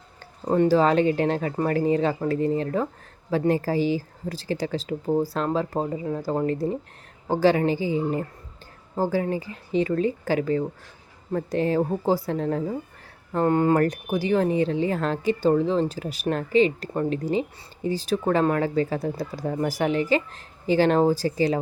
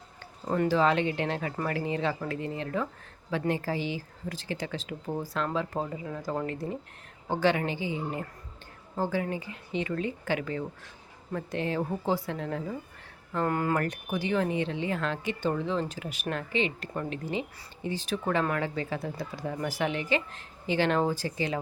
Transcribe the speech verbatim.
ಒಂದು ಆಲೂಗೆಡ್ಡೆನ ಕಟ್ ಮಾಡಿ ನೀರಿಗೆ ಹಾಕ್ಕೊಂಡಿದ್ದೀನಿ, ಎರಡು ಬದನೆಕಾಯಿ, ರುಚಿಗೆ ತಕ್ಕಷ್ಟು ಉಪ್ಪು, ಸಾಂಬಾರು ಪೌಡರನ್ನು ತೊಗೊಂಡಿದ್ದೀನಿ, ಒಗ್ಗರಣೆಗೆ ಎಣ್ಣೆ, ಒಗ್ಗರಣೆಗೆ ಈರುಳ್ಳಿ, ಕರಿಬೇವು ಮತ್ತು ಹೂಕೋಸನ್ನು ನಾನು ಮಳ್ ಕುದಿಯುವ ನೀರಲ್ಲಿ ಹಾಕಿ ತೊಳೆದು ಒಂಚೂರು ಅರಿಶಿನ ಹಾಕಿ ಇಟ್ಕೊಂಡಿದ್ದೀನಿ. ಇದಿಷ್ಟು ಕೂಡ ಮಾಡೋಕ್ಕೆ ಬೇಕಾದಂಥ ಪದಾರ್ಥ ಮಸಾಲೆಗೆ. ಈಗ ನಾವು ಚಕ್ಕೆ ಲವಂಗ